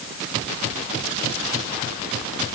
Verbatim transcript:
(no speech)